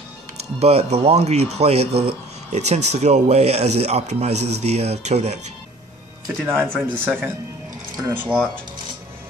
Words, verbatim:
but the longer you play it, the it tends to go away as it optimizes the uh, codec. fifty-nine frames a second. It's pretty much locked.